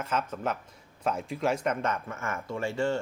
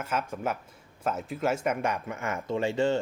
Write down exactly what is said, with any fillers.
นะครับสำหรับสายฟิกไลท์สแตนดาร์ดมาอ่าตัวไรเดอร์